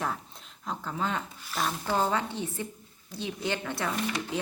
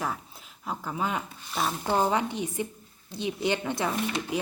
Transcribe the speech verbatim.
จ้ะเอากลับมาตามต่อวันที่สิบยี่สิบเอ็ดเนาะจ้ะวันที่ยี่สิบเอ็ด